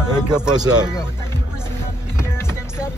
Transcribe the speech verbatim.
Eh, ¿qué ha pasado?